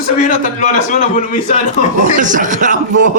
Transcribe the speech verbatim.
Sabihin na tatlo alas mo na bunumisan. Sa kampo.